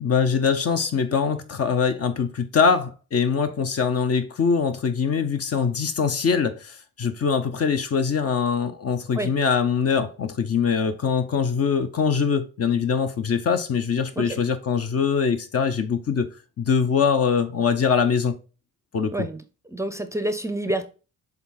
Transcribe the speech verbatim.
Bah, j'ai de la chance, mes parents q travaillent un peu plus tard et moi concernant les cours entre guillemets, vu que c'est en distanciel, je peux à peu près les choisir en entre Oui. guillemets «à mon heure» entre guillemets, heu, quand quand je veux quand je veux. Bien évidemment, il faut que je les fasse, mais je veux dire, je peux les OK. choisir quand je veux et cetera et j'ai beaucoup de devoirs, heu, on va dire à la maison, pour le Ouais, coup. d donc ça te laisse une liberté